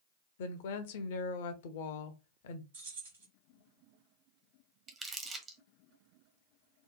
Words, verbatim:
then glancing narrow at the wall, and